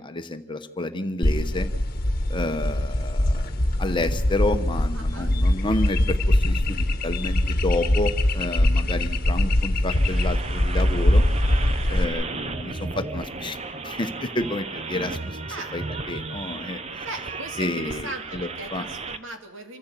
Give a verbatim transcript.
Ad esempio la scuola di inglese, uhm, all'estero, ma non non non nel percorso di studi, totalmente dopo, uhm, magari tra un contratto e l'altro di lavoro, uhm, mi son fatto una specie come dire di Erasmus se fai da te, no, e Beh, questo è e interessante e l'ho perché hai fa trasformato quel ri